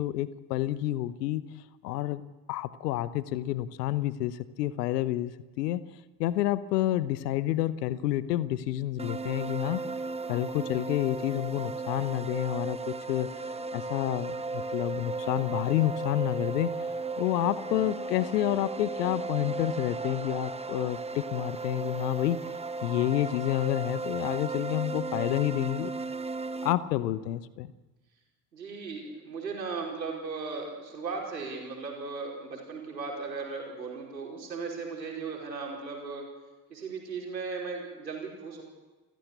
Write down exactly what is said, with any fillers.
तो एक पल की होगी और आपको आगे चल के नुकसान भी दे सकती है, फ़ायदा भी दे सकती है। या फिर आप डिसाइडेड और कैलकुलेटिव डिसीजंस लेते हैं कि हाँ, कल को चल के ये चीज़ हमको नुकसान ना दे, हमारा कुछ ऐसा मतलब नुकसान भारी नुकसान ना कर दे। तो आप कैसे और आपके क्या पॉइंटर्स रहते हैं कि आप अ, टिक मारते हैं कि हाँ भाई, ये ये चीज़ें अगर हैं तो ये आगे चल के हमको फ़ायदा ही देंगी। आप क्या बोलते हैं इस पे? जी, मुझे ना मतलब अ, शुरुआत से ही मतलब अ, बचपन की बात अगर बोलूँ तो उस समय से मुझे जो है ना मतलब किसी भी चीज़ में मैं जल्दी खुश